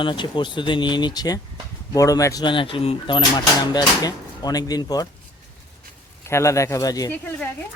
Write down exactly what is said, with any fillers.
হচ্ছে প্রস্তুতি নিয়ে নিচ্ছে, বড় ব্যাটসম্যান তার মানে মাঠে নামবে আজকে অনেক দিন পর, খেলা দেখাবে আজকে।